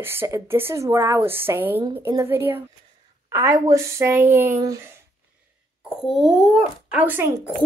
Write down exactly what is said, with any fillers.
This is what I was saying in the video. I was saying core. I was saying core.